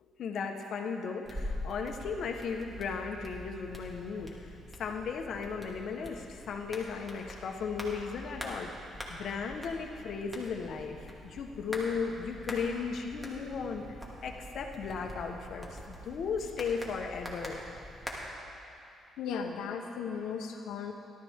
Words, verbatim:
That's funny though. Honestly, my favorite brand changes with my mood. Some days I am a minimalist, some days I am extra for no reason at all. Brands are like phrases in life. You grow, you cringe, you move on. Except black outfits. Those stay forever. Yeah, that's the most haunting